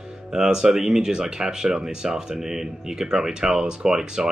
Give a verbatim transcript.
Uh, so the images I captured on this afternoon, you could probably tell I was quite excited